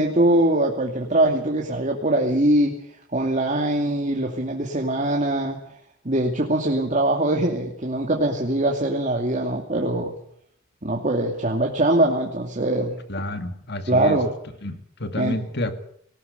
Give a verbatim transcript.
a cualquier trabajito que salga por ahí, online, los fines de semana. De hecho, conseguí un trabajo de, que nunca pensé que iba a hacer en la vida, ¿no? Pero, no, pues chamba es chamba, ¿no? Entonces, Claro, así es, claro, to- en- totalmente de acuerdo.